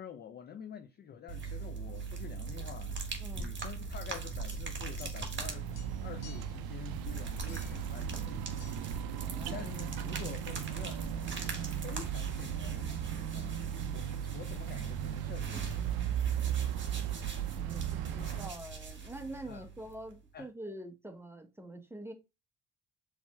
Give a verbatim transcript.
我我能明白你需求，但是其实我说句良心话，嗯、女生大概是百分之十五到百分之二二十五之间这种追求还是挺低的。但是如果说一个非常简单，我怎么感觉不是这样？不知道哎，那那你说就是怎么怎么去练？